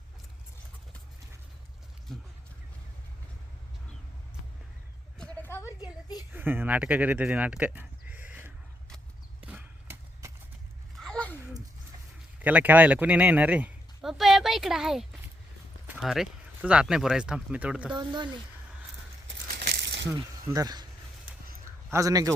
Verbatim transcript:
नाटक करीत होती नाटक. त्याला खेळायला कोणी नाही ना रे. पप्पा या बाई इकडे आहे. हा रे तुझा हात नाही पुरायचं. थांब मी तोडतो. दोन दोन आहे. धर अजून एक घेऊ.